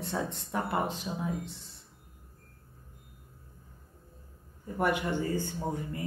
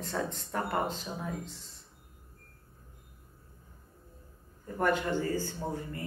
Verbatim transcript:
Começar a destapar o seu nariz. Você pode fazer esse movimento